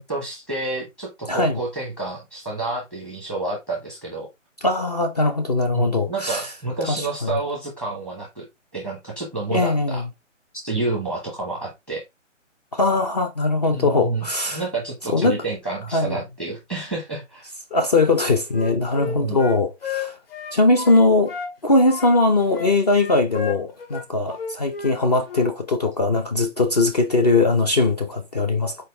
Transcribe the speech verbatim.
として、ちょっとはい。方向転換したなっていう印象はあったんですけど、ああ、なるほどなるうん、ほど。なんか昔のスター・確かに。ウォーズ感はなくって、なんかちょっとモええダンな、ええ。ちょっとユーモアとかもあって、ああ、なるほうど。ん、なんかちょっとそう、気分なんか転換したなはい。っていう。あ、そういうことですね。なるほうん。ど。ちなみにその、浩平さんはあの、映画以外でも、なんか最近ハマってることとか、なんかずっと続けてるあの、趣味とかってありますか？